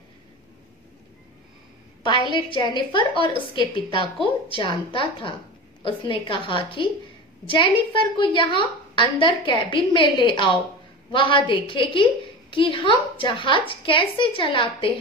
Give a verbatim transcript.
Pilot Jennifer और उसके पिता को जानता था। उसने कहा कि जेनिफर को यहाँ अंदर कैबिन में ले आओ, वहां देखेगी कि हम जहाज कैसे चलाते हैं।